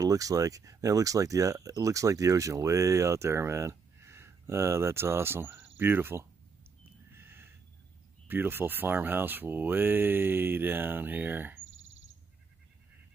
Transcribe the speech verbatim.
It looks like it looks like the it looks like the ocean way out there, man. Uh, that's awesome. Beautiful. Beautiful farmhouse way down here.